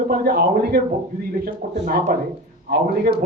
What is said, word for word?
আওয়ামী লীগের যদি ইলেকশন করতে না পারে, আওয়ামী লীগের